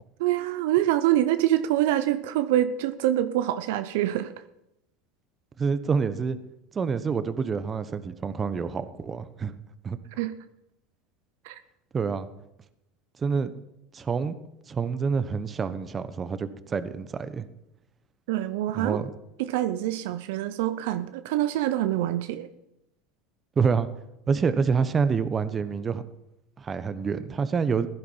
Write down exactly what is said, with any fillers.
对啊，我就想说你再继续拖下去，会不会就真的不好下去了？不是重点是重点是我就不觉得他的身体状况有好过啊。对啊，真的从从真的很小很小的时候他就在连载耶，对，我好像然后一开始是小学的时候看的，看到现在都还没完结。对啊，而且而且他现在离完结名就还还很远，他现在有